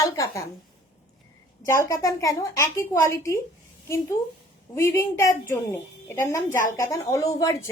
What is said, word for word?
জাল কাতান, জাল কাতান কেন? একই কোয়ালিটি কিন্তু উইভিংটার জন্য এটার নাম জাল কাতান, অল ওভার